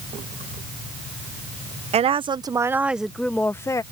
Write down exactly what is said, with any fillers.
And as unto mine eyes it grew more fair.